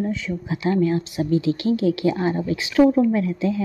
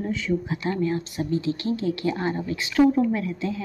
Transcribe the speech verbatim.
शिव कथा में आप सभी देखेंगे कि आरव एक स्टोर रूम में रहते हैं